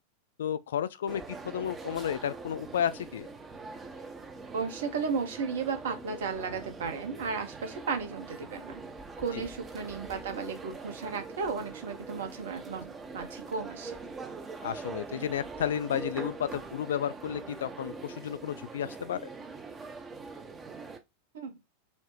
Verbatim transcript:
তো খরচ কমে কীটপতঙ্গ কমানোর এটার কোনো উপায় আছে কি? বর্ষাকালে মশারি বা পাতলা জাল লাগাতে পারেন আর আশপাশে পানি জমতে দিবেন না। জি। কোণে শুকনো নিম পাতা বা লেবুর খোসা রাখলেও অনেক সময় কিন্তু মশা মা- মা- মাছি কম আসে। আসলে তো এই যে ন্যাপথালিন বা এই যে লেবুর পাতার গুঁড়ো ব্যবহার করলে কি তখন পশুর জন্য কোনো ঝুঁকি আসতে পারে? হুম